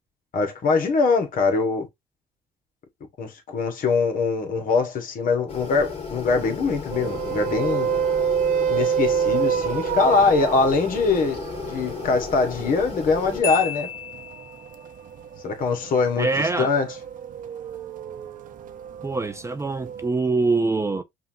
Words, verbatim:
Aí eu fico imaginando, cara, eu, eu cons- conheci um, um, um hostel assim, mas um lugar, um lugar bem bonito mesmo, um lugar bem inesquecível, assim, e ficar lá. E além de, de ficar estadia, de ganhar uma diária, né? Será que é um sonho muito É, distante? pô, isso é bom. O